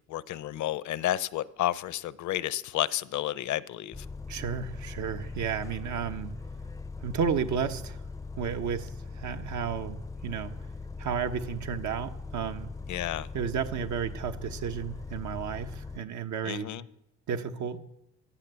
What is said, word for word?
working remote, and that's what offers the greatest flexibility, I believe. Sure, sure. Yeah, I mean, um, I'm totally blessed with, with ho- how, you know, how everything turned out. Um, Yeah. it was definitely a very tough decision in my life and, and very Mhm. difficult.